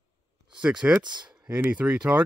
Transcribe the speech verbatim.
Six hits, eighty-three targets.